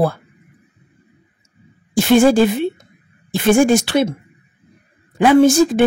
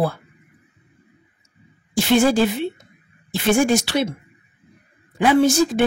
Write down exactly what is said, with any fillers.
Il faisait des vues, il faisait des streams. La musique de